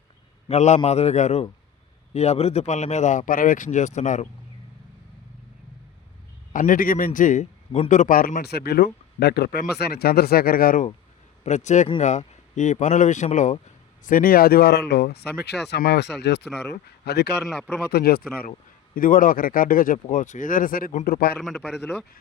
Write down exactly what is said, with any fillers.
గల్లా మాధవి గారు ఈ అభివృద్ధి పనుల మీద పర్యవేక్షణ చేస్తున్నారు. అన్నిటికీ మించి గుంటూరు పార్లమెంట్ సభ్యులు డాక్టర్ పెమ్మసాని చంద్రశేఖర్ గారు ప్రత్యేకంగా ఈ పనుల విషయంలో శని ఆదివారాల్లో సమీక్షా సమావేశాలు చేస్తున్నారు, అధికారులను అప్రమత్తం చేస్తున్నారు. ఇది కూడా ఒక రికార్డుగా చెప్పుకోవచ్చు. ఏదైనా సరే గుంటూరు పార్లమెంట్ పరిధిలో